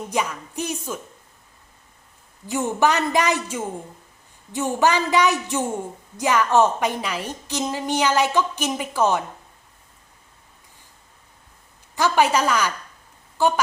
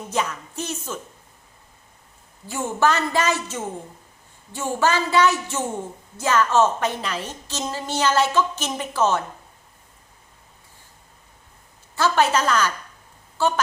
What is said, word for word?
อย่างที่สุดอยู่บ้านได้อยู่อยู่บ้านได้อยู่อย่าออกไปไหนกินมีอะไรก็กินไปก่อนถ้าไปตลาด